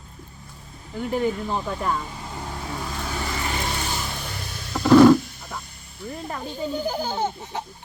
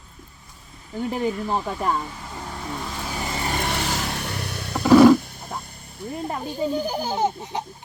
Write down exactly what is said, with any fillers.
എങ്ങോട്ട് വരുന്നു നോക്കാട്ടാ. അതാ വീണ്ടും അവിടെ തന്നെ